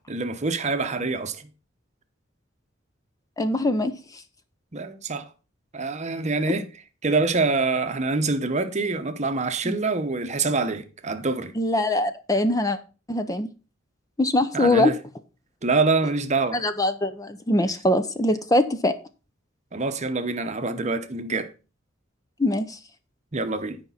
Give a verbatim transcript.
اللي ما فيهوش حياة بحرية أصلا. البحر الميت. لا صح. آه، يعني إيه كده يا باشا؟ احنا هننزل دلوقتي ونطلع مع الشلة والحساب عليك على الدغري. لا لا، عيدها نعملها تاني، مش يعني محسوبة. أنا، لا لا ماليش لا لا، دعوة. بقدر بقدر، ماشي خلاص، الاتفاق اتفاق. خلاص يلا بينا، أنا هروح دلوقتي من الجاي. ماشي. يلا بينا.